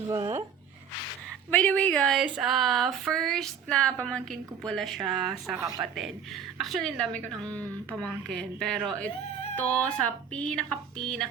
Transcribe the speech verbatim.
Diba? By the way guys, uh, first na pamangkin ko pala siya sa kapatid. Actually, ang dami ko ng pamangkin. Pero ito sa pinaka-pinaka